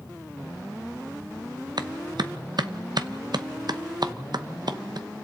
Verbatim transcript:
(no speech)